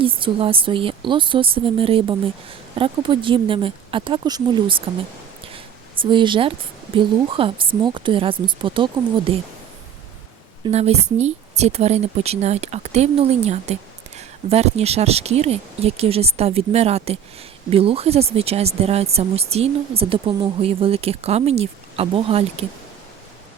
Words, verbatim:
Їстю ласує лососевими рибами, ракоподібними, а також молюсками. Своїх жертв білуха всмоктує разом з потоком води. Навесні ці тварини починають активно линяти. Верхній шар шкіри, який вже став відмирати, білухи зазвичай здирають самостійно за допомогою великих каменів або гальки.